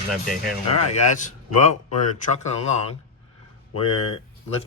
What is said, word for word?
Update here. All right, guys. Well, we're trucking along. We're lifting.